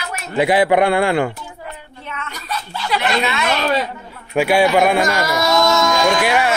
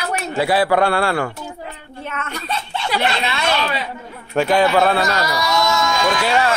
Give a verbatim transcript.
¿Le cae parranda a Nano? Ya. ¿Le cae? ¿Le cae parranda a Nano? Porque era...